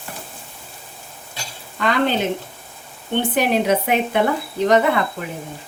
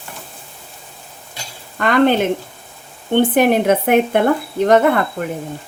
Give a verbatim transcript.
ಆಮೇಲೆ ಹುಣಸೆ ಹಣ್ಣಿನ ರಸ ಇತ್ತಲ್ಲ, ಇವಾಗ ಹಾಕ್ಕೊಳ್ಳಿ ಅದನ್ನು.